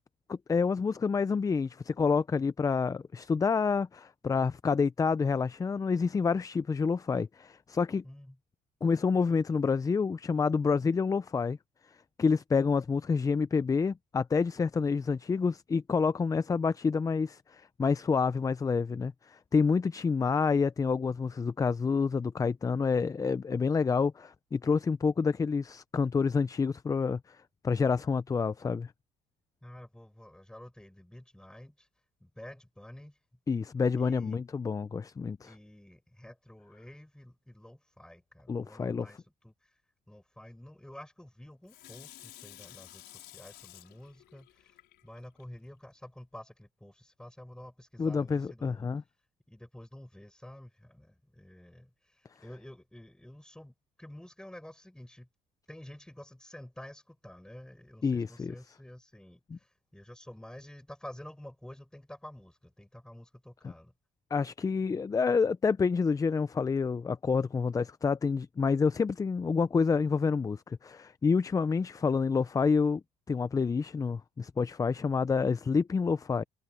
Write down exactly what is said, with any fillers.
É umas músicas mais ambiente. Você coloca ali pra estudar, pra ficar deitado e relaxando. Existem vários tipos de lo-fi. Só que Hum, começou um movimento no Brasil chamado Brazilian Lo-Fi, que eles pegam as músicas de M P B, até de sertanejos antigos, e colocam nessa batida mais, mais suave, mais leve, né? Tem muito Tim Maia, tem algumas músicas do Cazuza, do Caetano, é, é, é bem legal, e trouxe um pouco daqueles cantores antigos pra, pra geração atual, sabe? ah, vou, vou- eu já anotei The Midnight, Bad Bunny Isso, Bad Bunny é e, muito bom, eu gosto muito. e Retrowave e, e Lo-Fi, cara. Vou Lo-Fi, anotar lo-fi. isso tudo. Lo-Fi, não- eu acho que eu vi algum post disso aí na- nas redes sociais sobre música, mas na correria, o cara- sabe quando passa aquele post, você fala assim, ah, vou dar uma Vou dar pesquisada uma nisso pessoa. e não, Aham. e depois não vê, sabe, cara? É, eu, eu, eu, eu não sou. Porque música é um negócio seguinte: tem gente que gosta de sentar e escutar, né? Eu não sei se Isso, você é isso. assim. assim, Eu já sou mais de estar fazendo alguma coisa, eu tenho que estar com a música, eu tenho que estar com a música tocando. Acho que é, depende do dia, né? Eu falei, eu acordo com vontade de escutar, tem di- mas eu sempre tenho alguma coisa envolvendo música. E ultimamente, falando em lo-fi, eu tenho uma playlist no, no Spotify chamada Sleeping Lo-Fi.